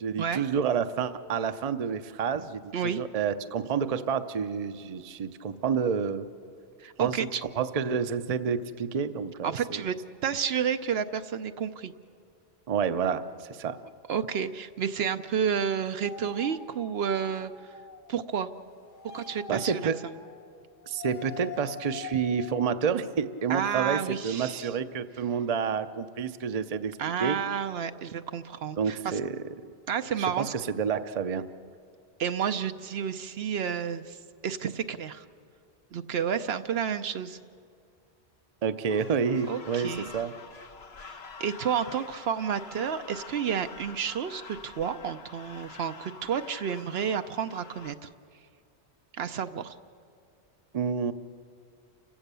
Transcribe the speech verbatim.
Je le dis Ouais, toujours à la fin, à la fin de mes phrases. Je dis toujours, oui. euh, tu comprends de quoi je parle? Tu, tu, tu- tu comprends de, tu Ok, penses- tu tu- comprends ce que je- j'essaie d'expliquer? Donc, en euh, fait, tu c'est, veux t'assurer que la personne ait compris. ouais, voilà, c'est ça. Ok, mais c'est un peu euh, rhétorique ou euh, pourquoi? Pourquoi tu veux Bah, c'est t'assurer ça? peut, c'est peut-être parce que je suis formateur et, et mon travail, Ah c'est oui. de m'assurer que tout le monde a compris ce que j'essaie d'expliquer. Ah ouais, je comprends. Donc, Parce c'est, ah, c'est je marrant. pense que c'est de là que ça vient. Et moi, je dis aussi, euh, est-ce que c'est clair? Donc, euh, ouais, c'est un peu la même chose. Ok, oui, Ok. oui, c'est ça. Et toi, en tant que formateur, est-ce qu'il y a une chose que toi, en tant, enfin, que toi, tu aimerais apprendre à connaître, à savoir?